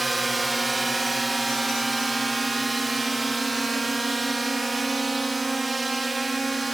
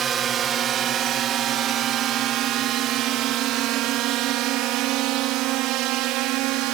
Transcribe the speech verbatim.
(no speech)